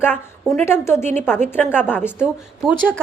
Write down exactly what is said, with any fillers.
ఉండటంతో దీన్ని పవిత్రంగా భావిస్తూ పూజా